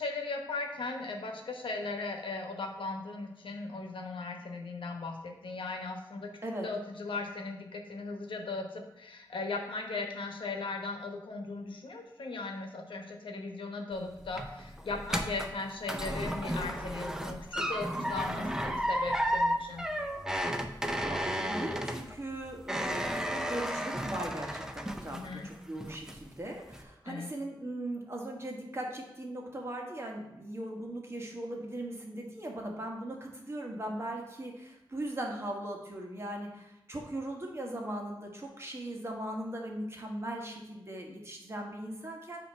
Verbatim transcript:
Şeyleri yaparken, eee, başka şeylere, eee, odaklandığın için o yüzden onu ertelediğinden bahsettin. Yani, aslında küçük Evet. dağıtıcılar senin dikkatini hızlıca dağıtıp, eee, yapman gereken şeylerden alıkonduğunu düşünüyor musun? Yani, mesela, atıyorum, işte, televizyona dalıp da yapman gereken şeyleri mi erteliyorsun? Küçük dağıtıcılar en büyük sebep senin için. Evet, çünkü, eee, var gerçekten Hı etrafımda hı. çok yoğun şekilde. Hani, Evet. senin, ımm, az önce dikkat çektiğin nokta vardı ya, hani, "Yorgunluk yaşıyor olabilir misin?" dedin ya bana, ben buna katılıyorum. Ben belki bu yüzden havlu atıyorum. Yani, çok yoruldum ya zamanında, çok şeyi zamanında ve mükemmel şekilde yetiştiren bir insanken